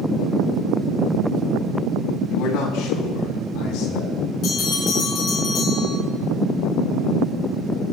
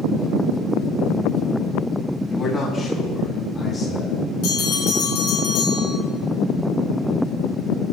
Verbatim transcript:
We're not sure, I said.